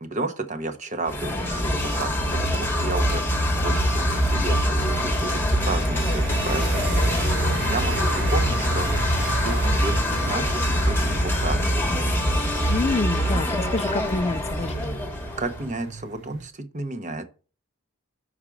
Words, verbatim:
Не потому что там я вчера был, я уже больше лет праздную этот праздник. Я могу припомнить, что нужно делать иначе, чтобы его праздновать. М, так, расскажи, как меняется ваш дом? Как меняется? Вот он действительно меняет